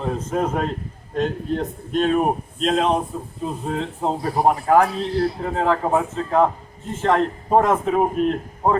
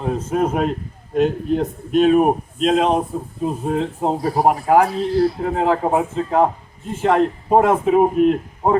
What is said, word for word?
Szerzej jest wielu, wiele osób, którzy są wychowankami trenera Kowalczyka. Dzisiaj po raz drugi